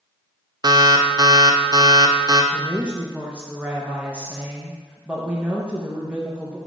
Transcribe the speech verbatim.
The news reports the rabbi as saying, but we know to the rabbinical